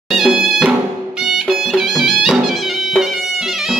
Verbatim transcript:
(no speech)